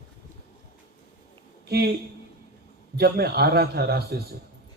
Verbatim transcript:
कि जब मैं आ रहा था रास्ते से